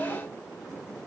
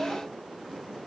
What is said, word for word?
(no speech)